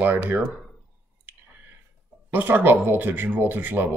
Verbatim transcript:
slide here. Let's talk about voltage and voltage level.